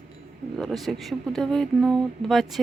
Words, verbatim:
Зараз, якщо буде видно, двадцять